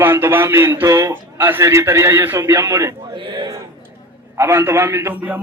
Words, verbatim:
Abantu baminto aseri taria Yesu mbiamure. Abantu baminto